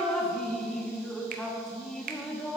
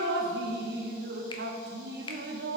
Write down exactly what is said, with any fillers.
(no speech)